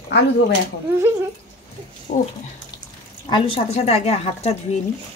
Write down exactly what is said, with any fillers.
আলু ধোবো এখন। ও আলুর সাথে সাথে আগে হাতটা ধুয়ে নিই।